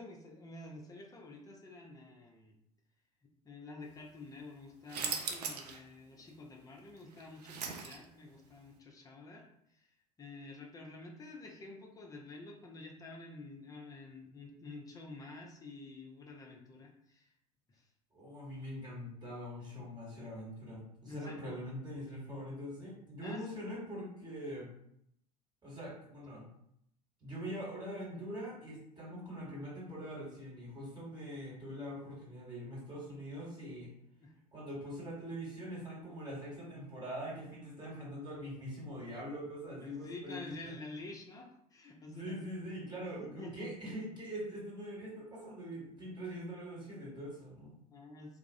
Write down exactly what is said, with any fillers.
Mis, mis series favoritas eran eh, las de Cartoon Network. Me gustaba mucho las de Los Chicos del Barrio, me gustaba mucho Jack, me gustaba mucho Chowder. Eh, re- pero realmente dejé un poco de verlo cuando ya estaban en, en un, un show más y Hora de Aventura. Oh, a mí me encantaba un show más y la aventura. O ¿En sea, eran serio? probablemente mis tres favoritos, sí. Yo me Ah, sí. emocioné porque, o sea, bueno, yo veía Hora de Aventura y estamos con la primera temporada recién y justo me tuve la oportunidad de irme a Estados Unidos y cuando puse la televisión estaban como la sexta temporada que Finn se está enfrentando al mismísimo diablo, cosas así, fue Sí, súper con el, épica. el, el Leash, ¿no? O Sí, sea, sí, sí, claro. como, ¿Qué? ¿Qué? Esto no debería estar pasando. Y Finn recién está hablando así de todo eso, ¿no? ah,